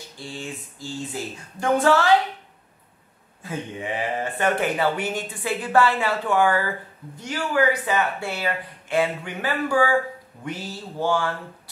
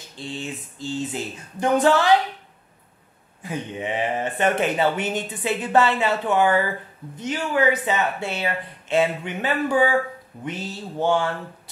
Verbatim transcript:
is easy. Đúng rồi? Yes. Okay, now we need to say goodbye now to our viewers out there. And remember, we want